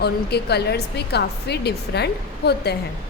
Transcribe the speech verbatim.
और उनके कलर्स भी काफ़ी डिफरेंट होते हैं।